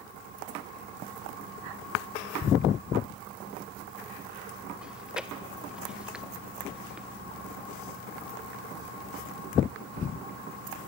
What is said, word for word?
(no speech)